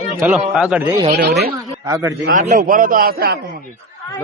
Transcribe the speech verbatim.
ચલો આગળ જઈ હવે આગળ જઈ.